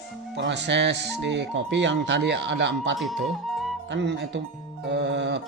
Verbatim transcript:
proses di kopi yang tadi ada empat itu kan itu eh,